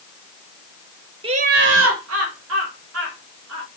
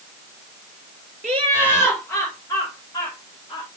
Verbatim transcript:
(no speech)